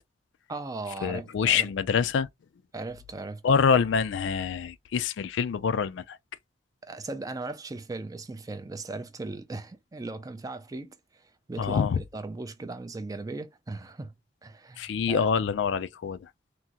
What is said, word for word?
اه، في في عرفت وش عرفت المدرسة، عرفت عرفت بره عرفت. المنهج. اسم الفيلم بره المنهج. اصدق انا ما عرفتش الفيلم، اسم الفيلم بس عرفت ال... اللي هو كان فيه عفريت بيطلع اه، بطربوش كده عامل زي الجلابيه. في اه الله ينور عليك، هو ده.